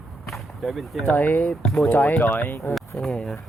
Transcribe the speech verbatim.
จอยเป็นเจ้าจอยโบจอยยังไงอะ